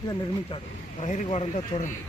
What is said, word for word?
నిర్మించాడు. ప్రహరీ గోడ అంతా చూడండి.